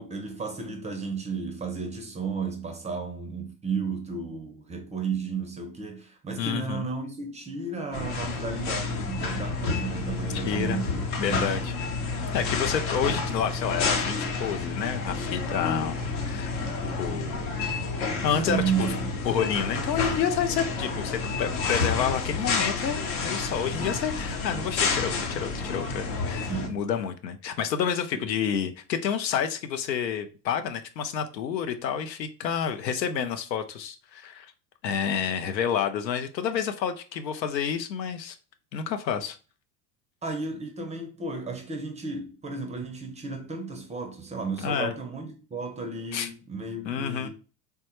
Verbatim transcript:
ele facilita a gente fazer edições, passar um, um filtro, recorrigir, não sei o quê, mas querendo ou Uhum. não, isso tira a naturalidade da coisa, né? Da Tira, fotografia. verdade. É que você hoje, sei lá, era vinte poses, né? A fita, o... Antes era tipo o rolinho, né? Então hoje em dia você, você, tipo, você pre- preservava aquele momento e só. Hoje em dia você, ah, não gostei, tira outra, tira outra, tira outra. Sim. Muda muito, né? Mas toda vez eu fico de. Porque tem uns sites que você paga, né? Tipo uma assinatura e tal, e fica recebendo as fotos é, reveladas. Mas toda vez eu falo de que vou fazer isso, mas nunca faço. Aí e, e também, pô, acho que a gente, por exemplo, a gente tira tantas fotos, sei lá, meu celular Ah, tem um monte de foto ali, meio é. Uhum. que.